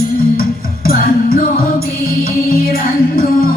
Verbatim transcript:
വന്നു വീരന്നു